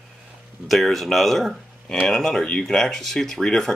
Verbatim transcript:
There's another and another. You can actually see three different